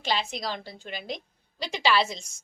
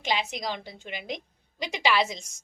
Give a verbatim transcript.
క్లాసీగా ఉంటుంది చూడండి, విత్ టాజిల్స్.